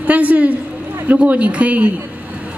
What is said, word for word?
但是如果你可以